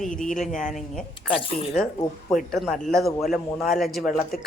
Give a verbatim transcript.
രീതിയിൽ ഞാനിങ്ങനെ കട്ട് ചെയ്ത് ഉപ്പിട്ട് നല്ലതുപോലെ മൂന്നാലഞ്ച് വെള്ളത്തിൽ